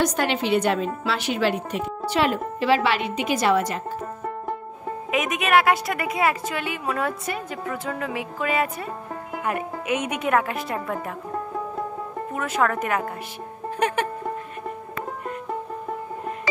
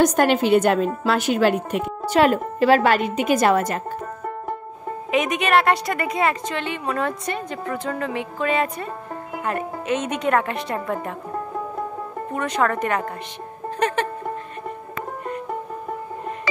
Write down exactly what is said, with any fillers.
স্থানে ফিরে যাবেন মাসির বাড়ির থেকে। চলো এবার বাড়ির দিকে যাওয়া যাক। এই দিকের আকাশটা দেখে অ্যাকচুয়ালি মনে হচ্ছে যে প্রচণ্ড মেঘ করে আছে, আর এই দিকের আকাশটা একবার দেখো, পুরো শরতের আকাশ।